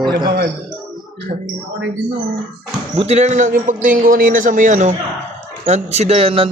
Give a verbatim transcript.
Buti na lang yung pagtingin ko kanina sa may ano, si Dayan